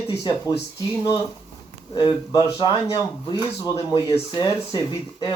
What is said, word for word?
постійно бажанням визволи моє серце від